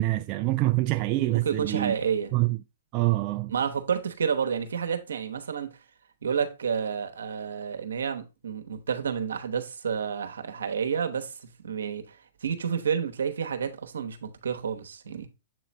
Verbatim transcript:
الناس يعني، ممكن ما يكونش حقيقي بس ممكن يكونش بي حقيقيه. اه اه. ما انا فكرت في كده برضه، يعني في حاجات يعني مثلا يقول لك آه، آه، ان هي متاخده من احداث آه، ح- حقيقيه، بس ف- يعني تيجي تشوف الفيلم تلاقي فيه حاجات اصلا مش منطقيه خالص يعني.